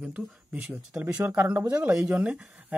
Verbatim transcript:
কিন্তু বেশি হচ্ছে। তাহলে বেশি হওয়ার কারণটা বোঝা গেল, এই জন্যে